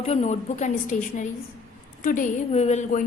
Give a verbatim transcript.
Your notebook and stationaries. Today we will going